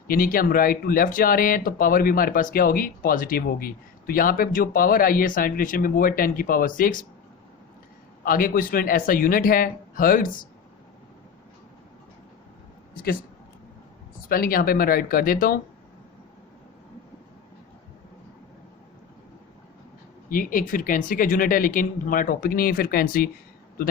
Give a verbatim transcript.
यानी कि हम राइट टू लेफ्ट जा रहे हैं तो पावर भी हमारे पास क्या होगी, पॉजिटिव होगी। तो यहाँ पे जो पावर आई है साइन डिरेक्शन में वो है टेन की पावर सिक्स। आगे कोई स्टूडेंट ऐसा यूनिट है हर्ट्ज, इसके स्पेलिंग यहाँ पे मैं राइट कर देता हूँ। ये एक फ्रीक्वेंसी का यूनिट है लेकिन हमारा टॉपिक नहीं है फ्रीक्वेंसी,